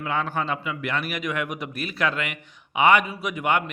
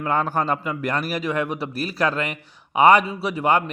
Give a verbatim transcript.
इमरान खान अपना बयानिया जो है वो तब्दील कर रहे हैं। आज उनको जवाब